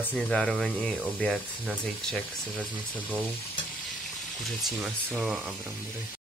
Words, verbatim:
Vlastně zároveň i oběd na zítřek si vezmu sebou kuřecí maso a brambory.